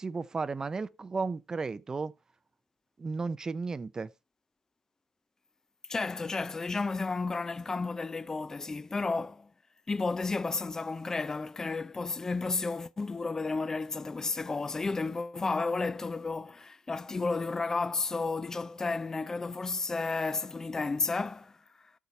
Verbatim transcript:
si può fare, ma nel concreto non c'è niente. Certo, certo, diciamo siamo ancora nel campo delle ipotesi, però l'ipotesi è abbastanza concreta perché nel, pos- nel prossimo futuro vedremo realizzate queste cose. Io tempo fa avevo letto proprio l'articolo di un ragazzo diciottenne, credo forse statunitense,